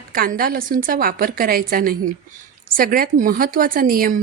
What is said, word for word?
कांदा लसूणचा वापर करायचा नाही. सगळ्यात महत्त्वाचा नियम